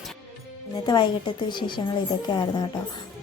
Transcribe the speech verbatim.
ഇന്നത്തെ വൈകിട്ടത്തെ വിശേഷങ്ങൾ ഇതൊക്കെയായിരുന്നു കേട്ടോ.